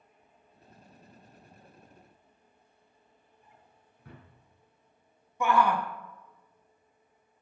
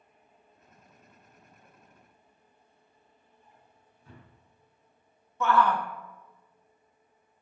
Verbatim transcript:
Fuck!